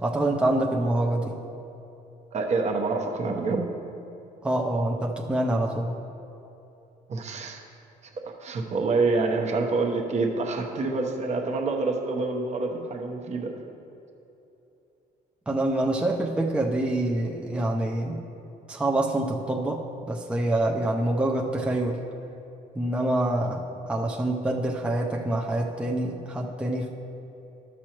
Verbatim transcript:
اعتقد انت عندك المهارة دي. آه، إيه، انا بعرف اقنع بجد. اه اه، انت بتقنعني على طول. والله يعني مش عارف اقول لك ايه، ضحكتني، بس يعني اتمنى اقدر استخدم المهارة دي في حاجة مفيدة. انا انا شايف الفكرة دي يعني صعب اصلا تتطبق، بس هي يعني مجرد تخيل. انما علشان تبدل حياتك مع حياة تاني حد تاني